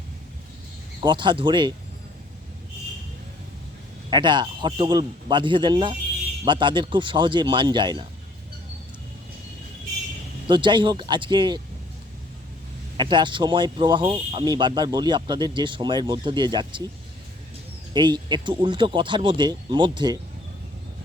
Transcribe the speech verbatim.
কথা ধরে একটা হট্টগোল বাঁধিয়ে দেন না, বা তাদের খুব সহজে মান যায় না। তো যাই হোক, আজকে একটা সময় প্রবাহ, আমি বারবার বলি আপনাদের, যে সময়ের মধ্যে দিয়ে যাচ্ছি, এই একটু উল্টো কথার মধ্যে মধ্যে